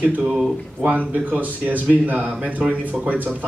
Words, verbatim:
to Juan because he has been uh, mentoring me for quite some time.